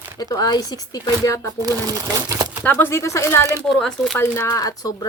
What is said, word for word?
Ito ay sixty-five yata puhunan nito. Tapos dito sa ilalim puro asukal na at sobra